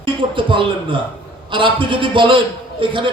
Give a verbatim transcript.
করতে পারলেন না। আর আপনি যদি বলেন এখানে